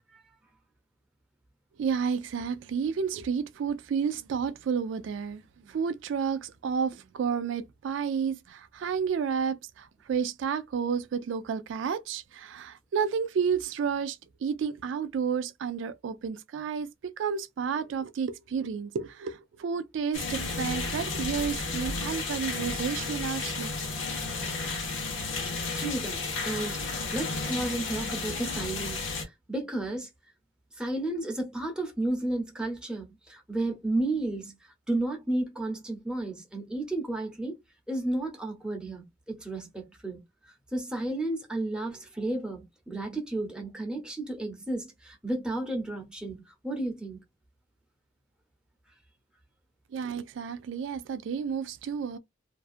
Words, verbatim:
Yeah, exactly. Even street food feels thoughtful over there. Food trucks of gourmet pies, hangy wraps, fish tacos with local catch. Nothing feels rushed. Eating outdoors under open skies becomes part of the experience. Food tastes different when air is clean and conversation are smooth. True that. And let's pause and talk about the silence. Because silence is a part of New Zealand's culture where meals do not need constant noise and eating quietly is not awkward here, it's respectful. So, silence allows flavor, gratitude, and connection to exist without interruption. What do you think? Yeah, exactly. As the day moves toward